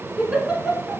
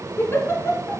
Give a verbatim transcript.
(no speech)